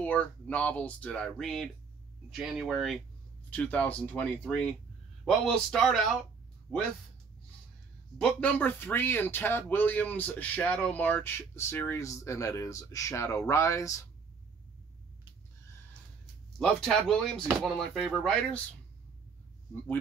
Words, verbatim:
Four novels did I read in January two thousand twenty-three? Well, we'll start out with book number three in Tad Williams' Shadow March series, and that is Shadow Rise. Love Tad Williams. He's one of my favorite writers. We